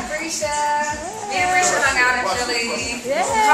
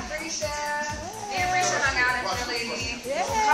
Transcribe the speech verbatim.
Brescia. Me and Brescia hung out in Philly. Yeah.